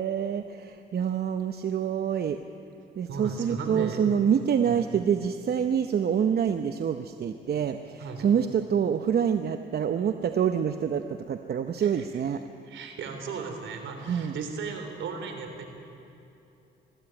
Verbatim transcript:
いやー面白い。でそうするとその見てない人で実際にそのオンラインで勝負していて、その人とオフラインだったら思った通りの人だったとかったら面白いですね。いやそうですね、まあ、うん、実際オンラインでやって